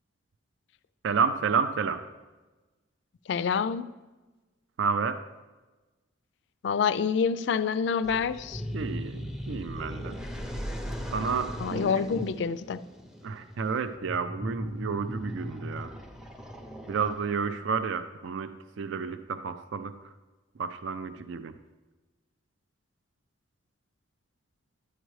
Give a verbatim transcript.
Selam, selam, selam. Selam. Naber? Valla iyiyim. Senden ne haber? İyi, iyiyim ben de. Sana Aa, yorgun bir gündü de. evet ya bugün yorucu bir gündü ya. Biraz da yağış var ya, onun etkisiyle birlikte hastalık başlangıcı gibi.